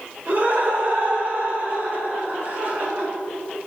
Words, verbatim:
(no speech)